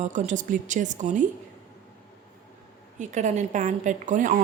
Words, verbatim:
కొంచెం స్ప్లిట్ చేసుకొని ఇక్కడ నేను ప్యాన్ పెట్టుకొని